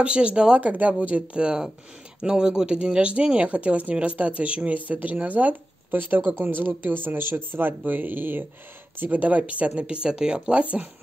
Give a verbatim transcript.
Вообще ждала, когда будет Новый год и день рождения. Я хотела с ним расстаться еще месяца три назад. После того, как он залупился насчет свадьбы и типа давай пятьдесят на пятьдесят ее оплатим.